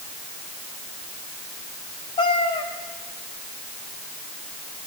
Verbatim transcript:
(no speech)